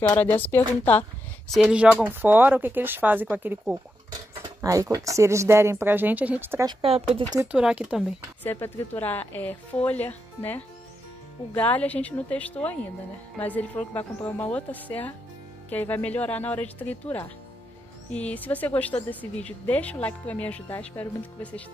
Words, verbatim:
Que hora dessa perguntar se eles jogam fora ou o que, que eles fazem com aquele coco. Aí, se eles derem pra gente, a gente traz pra poder triturar aqui também. Se é pra triturar é, folha, né? O galho a gente não testou ainda, né? Mas ele falou que vai comprar uma outra serra, que aí vai melhorar na hora de triturar. E se você gostou desse vídeo, deixa o like pra me ajudar. Espero muito que vocês